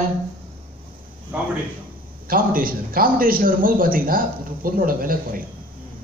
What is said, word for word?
Competition competition competition வரும்போது பார்த்தீங்கன்னா ஒரு பொருளோட விலை குறையும்.